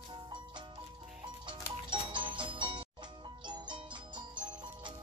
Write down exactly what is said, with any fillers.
(no speech)